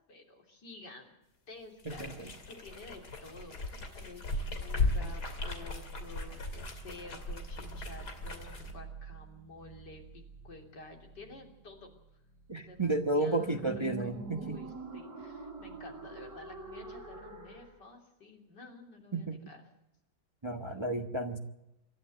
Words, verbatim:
pero gigantesca, que tiene de todo. Gatos, cerdo, chicharrón, guacamole, pico de gallo, tiene de todo. De todo un Demasiado poquito tiene. rico. Uy, sí, me encanta, de verdad. La comida chatarra me fascina, no lo voy a negar. No, a la distancia.